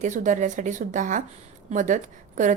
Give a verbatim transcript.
ते सुधारण्यासाठी सुद्धा हा मदत करत